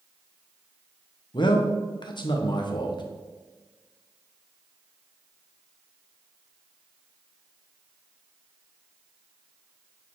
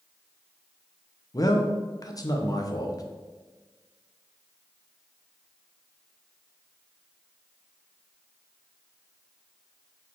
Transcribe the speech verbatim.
Well, that's not my fault.